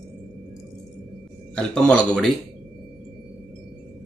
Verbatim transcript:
അല്പം മുളക് പൊടി,